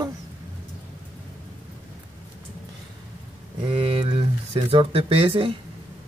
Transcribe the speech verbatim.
el sensor T P S